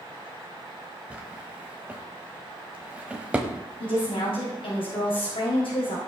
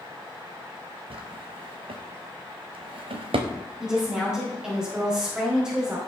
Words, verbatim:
He dismounted, and his girl sprang into his arms.